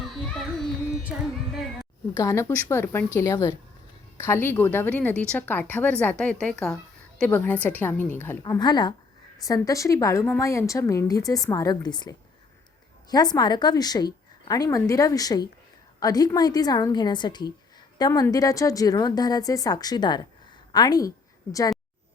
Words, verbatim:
गानपुष्प अर्पण केल्यावर खाली गोदावरी नदीच्या काठावर जाता येतंय का ते बघण्यासाठी आम्ही निघालो. आम्हाला संतश्री बाळूमामा यांच्या मेंढीचे स्मारक दिसले. ह्या स्मारकाविषयी आणि मंदिराविषयी अधिक माहिती जाणून घेण्यासाठी त्या मंदिराच्या जीर्णोद्धाराचे साक्षीदार आणि ज्या